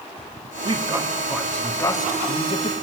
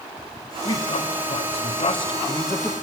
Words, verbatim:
We can't fight some dust.